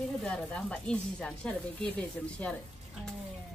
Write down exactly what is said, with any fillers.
这个得了，咱把一级咱下来给给别怎么下来。